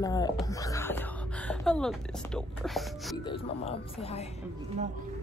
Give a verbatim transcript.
Not, oh my God, y'all. I love this door. There's my mom. Say hi. No.